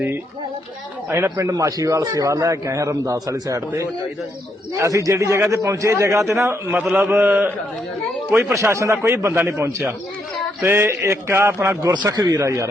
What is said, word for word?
ਅਸੀਂ ਨਾ ਪਿੰਡ ਮਾਛੀਵਾਲ ਸੇਵਾ ਲੈ ਕੇ ਆਏ ਹਾਂ ਰਮਦਾਸ ਵਾਲੀ ਸਾਈਡ ਤੇ। ਅਸੀਂ ਜਿਹੜੀ ਜਗ੍ਹਾ ਤੇ ਪਹੁੰਚੇ ਜਗ੍ਹਾ ਤੇ ਨਾ ਮਤਲਬ ਕੋਈ ਪ੍ਰਸ਼ਾਸਨ ਦਾ ਕੋਈ ਬੰਦਾ ਨਹੀਂ ਪਹੁੰਚਿਆ ਤੇ ਇੱਕ ਆ ਆਪਣਾ ਗੁਰਸਿੱਖ ਵੀਰ ਆ ਯਾਰ